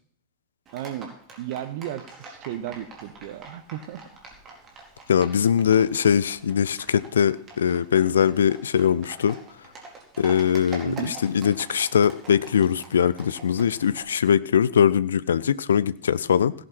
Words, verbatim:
Aynen. Yerli yer şeyler yapıyordu ya. Ya bizim de şey yine şirkette e, benzer bir şey olmuştu. E, işte yine çıkışta bekliyoruz bir arkadaşımızı. İşte üç kişi bekliyoruz. Dördüncü gelecek. Sonra gideceğiz falan.